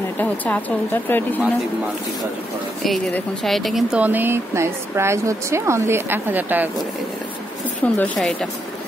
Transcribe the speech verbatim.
এটা হচ্ছে আঁচলটা ট্রেডিশনাল, এই যে দেখুন শাড়িটা কিন্তু অনেক নাইস। প্রাইস হচ্ছে অনলি এক হাজার টাকা করে। এই যে দেখুন খুব সুন্দর শাড়িটা।